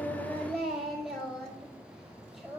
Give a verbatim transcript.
melon.